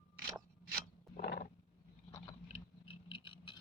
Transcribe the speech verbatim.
(no speech)